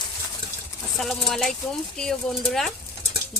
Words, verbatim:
আসসালামু আলাইকুম প্রিয় বন্ধুরা,